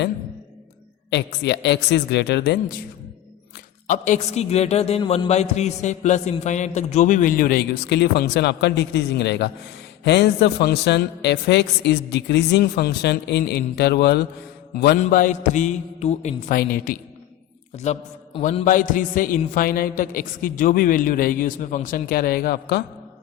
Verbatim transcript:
X या x is greater than zero. अब x की greater than one by three से प्लस इन्फाइनाइट तक जो भी वैल्यू रहेगी उसके लिए फंक्शन आपका डिक्रीजिंग रहेगा। Hence the function F x is decreasing function in interval one by three to इन्फाइनिटी। मतलब वन बाई थ्री से इन्फाइनाइट तक x की जो भी वैल्यू रहेगी उसमें फंक्शन क्या रहेगा आपका